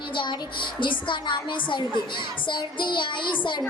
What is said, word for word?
जा रही जिसका नाम है सर्दी। सर्दी आई सर्दी